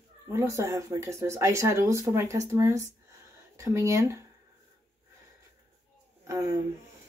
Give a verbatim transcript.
What else do I have for my customers? Eyeshadows for my customers coming in. Um,